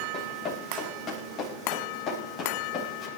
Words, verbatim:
(no speech)